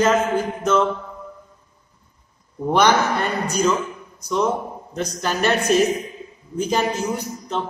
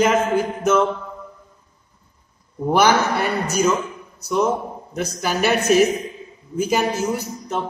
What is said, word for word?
Start with the one and zero. So the standard says we can use the